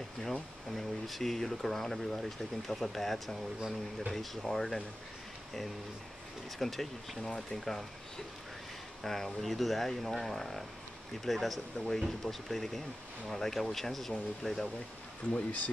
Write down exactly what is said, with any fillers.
You know, I mean, when you see, you look around, everybody's taking tough at bats, and we're running the bases hard, and and it's contagious. You know, I think um, uh, when you do that, you know, uh, you play that's the way you're supposed to play the game. You know, I like our chances when we play that way. From what you see.